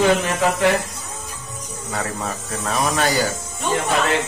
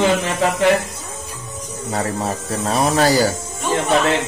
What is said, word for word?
Ternyata teh nari makin naon ya? Iya, Pak Dek.